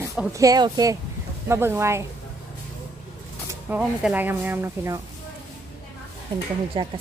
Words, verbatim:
โอเคโอเคมาเบิ่งไว้โอ้มีแต่ลายงามๆเนาะพี่น้องเป็นกระหูจักกระ